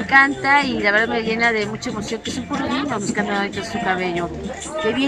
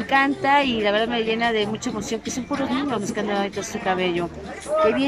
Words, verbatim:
Me encanta y la verdad me llena de mucha emoción que son puros niños los que andan ahorita en su cabello. Qué bien.